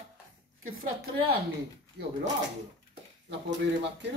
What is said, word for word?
che fra tre anni, io ve lo auguro, la può avere macchina